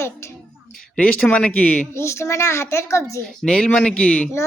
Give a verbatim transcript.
Wrist মানে কি? Wrist মানে হাতের কবজি। নেইল মানে কি?